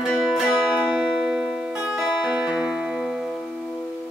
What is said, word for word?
(no speech)